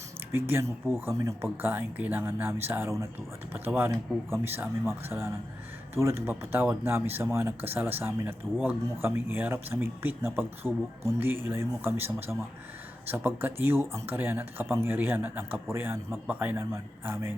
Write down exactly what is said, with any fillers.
Bigyan mo po kami ng pagkain kailangan namin sa araw na ito at patawarin po kami sa aming mga kasalanan tulad ng papatawad namin sa mga nagkasala sa amin at huwag mo kaming iharap sa migpit na pagsubok kundi ilayo mo kami sa masama sapagkat iyo ang kaharian at kapangyarihan at ang kapurihan magpakailanman. Amen.